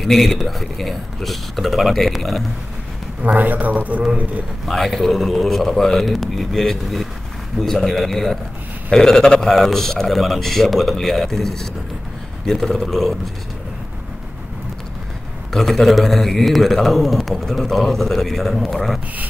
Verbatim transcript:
ini gitu grafiknya, terus ke depan kayak gimana? Naik atau turun gitu ya? Naik turun lurus apa ini dia bisa ngira-ngira. Tapi tetap harus ada manusia buat ngeliatin sih sebenarnya. Dia tetap drone sih sebenarnya. Kalau kita udah mainan kayak gini udah tahu komputer tahu tetap bicara sama orang.